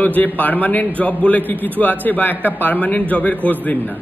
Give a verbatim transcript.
তো যে permanent job বলে কি কিছু আছে বা একটা পার্মানেন্ট জবের খোঁজ দিন না।